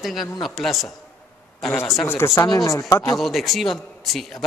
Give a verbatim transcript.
tengan una plaza para los, gastar los que están en el patio, a donde exhiban, sí,